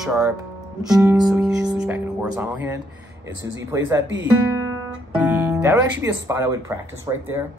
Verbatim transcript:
sharp, G. So he should switch back into horizontal hand. As soon as he plays that B, E. That would actually be a spot I would practice right there.